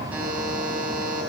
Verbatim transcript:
(no speech)